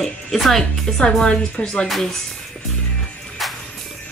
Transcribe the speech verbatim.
It's like, it's like one of these purses like this.